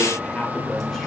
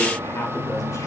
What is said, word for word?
(no speech)